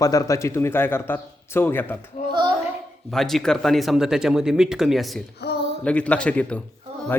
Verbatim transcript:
पदार्थाची तुम्ही काय करतात, चव घेतात. भाजी करताना समजा त्याच्यामध्ये मीठ कमी असेल, लगेच लक्षात येतं.